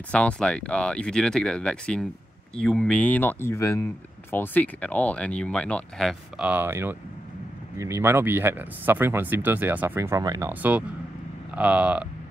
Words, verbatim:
It sounds like uh, if you didn't take that vaccine, you may not even fall sick at all, and you might not have, uh, you know, you, you might not be have, suffering from symptoms they are suffering from right now. So, uh,